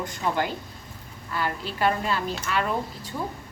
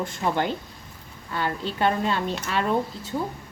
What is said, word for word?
সবাই, আর এই কারণে আমি আরও কিছু